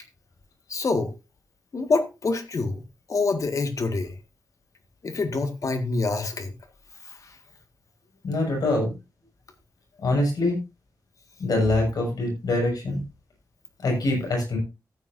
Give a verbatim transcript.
So, what pushed you over the edge today, if you don't mind me asking? Not at all. Honestly, the lack of di- direction. I keep asking.